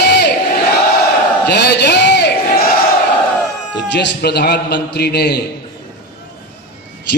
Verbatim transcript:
जय जय। तो जिस प्रधानमंत्री ने